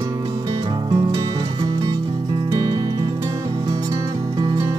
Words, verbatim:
(no speech)